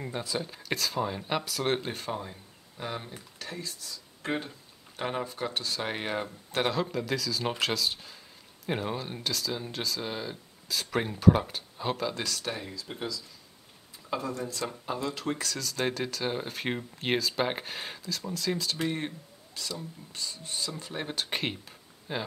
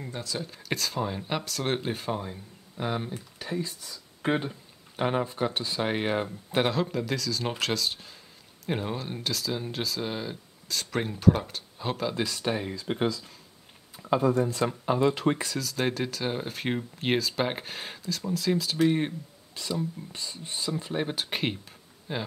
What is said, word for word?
That's it. It's fine, absolutely fine. Um, it tastes good, and I've got to say uh, that I hope that this is not just, you know, just an, just a spring product. I hope that this stays, because other than some other Twixes they did uh, a few years back, this one seems to be some some flavour to keep.